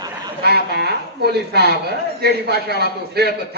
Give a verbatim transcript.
मामा मोली साहब जेड़ी भाषा वाला तो सेहत